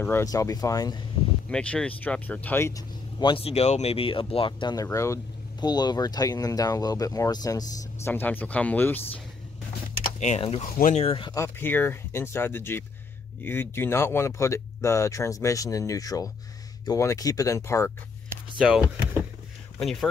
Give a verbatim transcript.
The roads, I'll be fine. Make sure your straps are tight. Once you go maybe a block down the road, pull over, tighten them down a little bit more since sometimes they'll come loose. And when you're up here inside the Jeep, you do not want to put the transmission in neutral. You'll want to keep it in park. So when you first